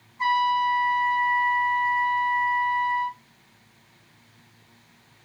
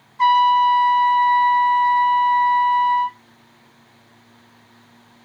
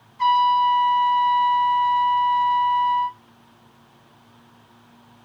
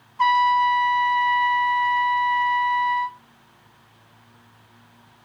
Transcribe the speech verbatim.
(no speech)